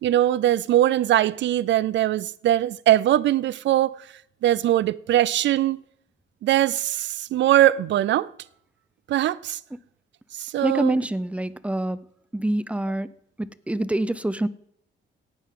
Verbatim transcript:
You know, there's more anxiety than there was there has ever been before. There's more depression. There's more burnout, perhaps. Like I So mentioned, like uh, we are with with the age of social